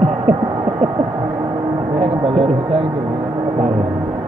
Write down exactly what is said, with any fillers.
Kaya kembali harus saya gitu.